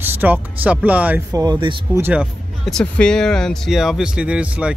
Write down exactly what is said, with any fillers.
stock supply for this puja. It's a fair, and yeah, obviously there is like